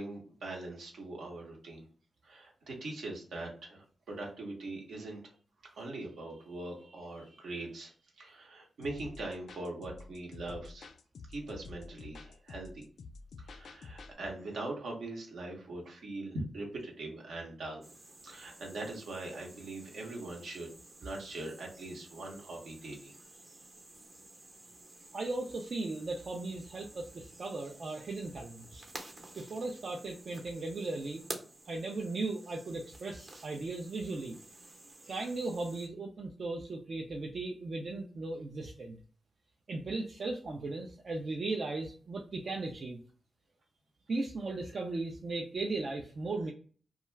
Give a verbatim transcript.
bring balance to our routine. They teach us that productivity isn't only about work or grades. Making time for what we love keep us mentally healthy. And without hobbies, life would feel repetitive and dull. And that is why I believe everyone should nurture at least one hobby daily. I also feel that hobbies help us discover our hidden talents. Before I started painting regularly, I never knew I could express ideas visually. Trying new hobbies opens doors to creativity we didn't know existed. It builds self confidence as we realize what we can achieve. These small discoveries make daily life more meaningful.